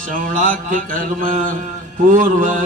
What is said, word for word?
षोडाख्य कर्म पूर्व